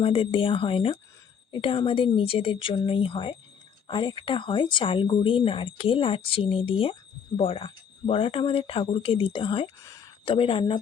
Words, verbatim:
আমাদের দেয়া হয় না, এটা আমাদের নিজেদের জন্যই হয়। আর একটা হয় চালগুঁড়ি, নারকেল আর চিনি দিয়ে বড়া। বড়াটা আমাদের ঠাকুরকে দিতে হয়, তবে রান্না